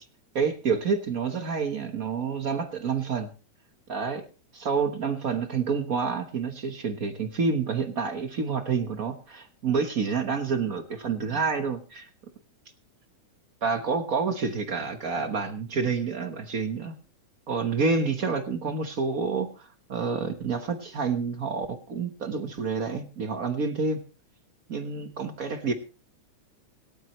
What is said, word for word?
Cái tiểu thuyết thì nó rất hay nha, nó ra mắt tận năm phần. Đấy, sau năm phần nó thành công quá thì nó sẽ chuyển thể thành phim, và hiện tại phim hoạt hình của nó mới chỉ là đang dừng ở cái phần thứ hai thôi. Và có có chuyển thể cả cả bản truyền hình nữa, bản truyền hình nữa. Còn game thì chắc là cũng có một số ờ, nhà phát hành họ cũng tận dụng cái chủ đề này để họ làm game thêm, nhưng có một cái đặc điểm.